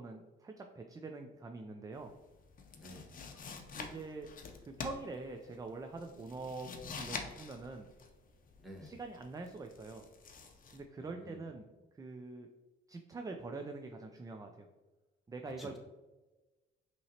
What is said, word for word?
살짝 배치되는 감이 있는데요. 이게 그 평일에 제가 원래 하는 본업을 바꾸면은 네. 시간이 안 날 수가 있어요. 근데 그럴 때는 그 집착을 버려야 되는 게 가장 중요한 것 같아요. 내가 그쵸. 이걸